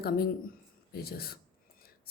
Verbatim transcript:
coming pages.